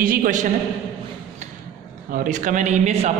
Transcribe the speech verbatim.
easy question है और इसका मैंने इमेज आप